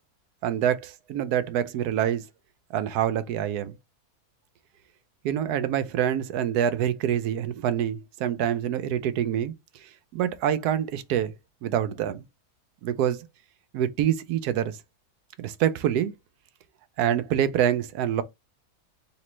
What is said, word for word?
And that's you know that makes me realize and how lucky I am. You know, and my friends, and they are very crazy and funny, sometimes you know irritating me, but I can't stay without them, because we tease each others respectfully and play pranks and laugh.